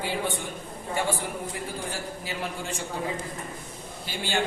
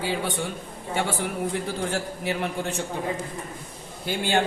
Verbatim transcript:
पासून त्यापासून विद्युत ऊर्जा निर्माण करू शकतो. हे मी